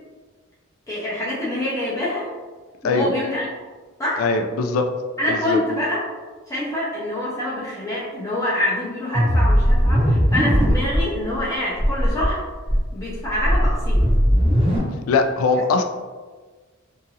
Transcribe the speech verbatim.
إيه الحاجات اللي هي جايباها وهو ايوه بيبكي عليها، صح؟ ايوه بالظبط انا كنت بالظبط. بقى شايفه ان هو سبب الخناق ان هو قاعدين بيقولوا هدفع ومش هدفع، فانا في دماغي ان هو قاعد كل شهر بيدفع لها تقسيط. لا هو مقص